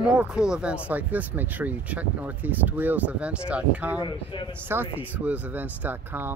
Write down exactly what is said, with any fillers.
more cool events like this, make sure you check northeast wheels events dot com, southeast wheels events dot com.